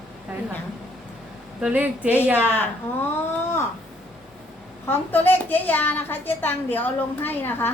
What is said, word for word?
ใช่ค่ะตัวเลขเจ๊ยาอ๋อของตัวเลขเจ๊ยานะคะเจ๊ตังเดี๋ยวเอาลงให้นะคะ